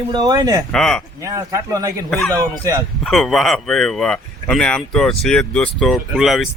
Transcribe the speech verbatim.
હોય ને હા ત્યાં ખાટલો નાખીને હોઈ જવાનું છે. વાહ ભાઈ વાહ. અમે આમ તો છીએ દોસ્તો ખુલ્લા